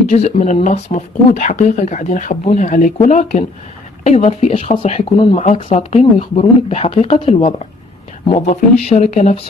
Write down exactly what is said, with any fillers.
جزء من النص مفقود، حقيقة قاعدين يخبونها عليك، ولكن أيضا في أشخاص راح يكونون معاك صادقين ويخبرونك بحقيقة الوضع. موظفين الشركة نفسهم